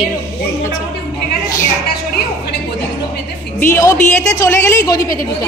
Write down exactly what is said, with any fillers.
ও বিয়েতে চলে গেলেই গদি পেতে দিত।